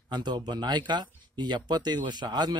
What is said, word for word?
ಅಂತ ಒಬ್ಬ ನಾಯಕ ಈ ಎಪ್ಪತ್ತೈದು ವರ್ಷ ಆದ್ಮೇಲೆ